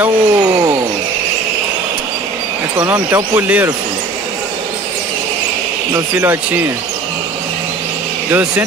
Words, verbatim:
É o... Como é que é o nome? Até o puleiro, filho. Meu filhotinho. Deu cento